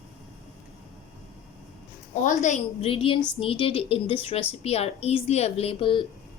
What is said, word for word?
All the ingredients needed in this recipe are easily available